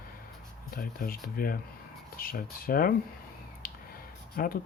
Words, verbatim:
Tutaj też dwie trzecie. A tutaj